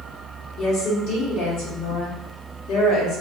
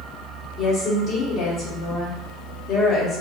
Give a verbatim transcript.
Yes, indeed, answered Nora. There is